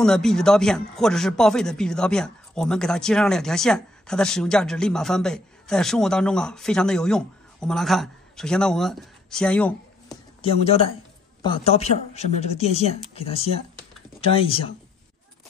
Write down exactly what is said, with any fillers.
用的壁纸刀片或者是报废的壁纸刀片，我们给它接上两条线，它的使用价值立马翻倍，在生活当中啊非常的有用。我们来看，首先呢，我们先用电工胶带把刀片上面这个电线给它先粘一下，